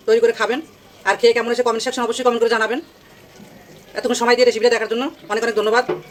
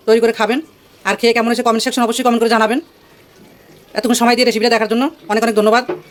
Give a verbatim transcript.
তৈরি করে খাবেন, আর খেয়ে কেমন হয়েছে কমেন্ট সেকশন অবশ্যই কমেন্ট করে জানাবেন। এতক্ষণ সময় দিয়ে রেসিপিটা দেখার জন্য অনেক অনেক ধন্যবাদ।